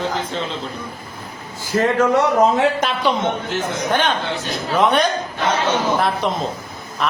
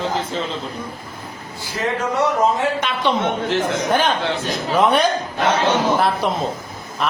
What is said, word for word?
Shade হলো রঙের তারতম্য, তাই না? রঙের তারতম্য।